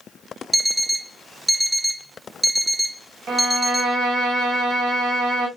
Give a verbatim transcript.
(no speech)